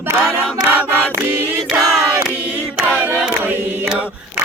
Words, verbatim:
परम बाबाची जारी पार होई